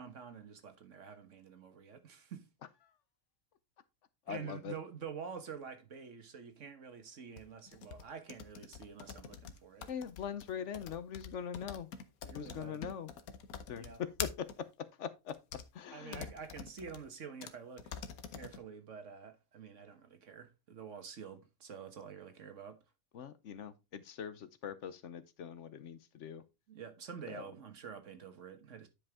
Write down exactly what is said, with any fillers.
compound and just left them there. I haven't painted them over yet. And I love the, it. the walls are like beige, so you can't really see unless you're, well, I can't really see unless I'm looking for it. Hey, it blends right in. Nobody's going to know. Who's yeah. going to know? Yeah. I mean, I, I can see it on the ceiling if I look carefully, but, uh, I mean, I don't really care. The wall's sealed, so that's all I really care about. Well, you know, it serves its purpose, and it's doing what it needs to do. Yeah, someday I'll, I'm sure I'll paint over it. I just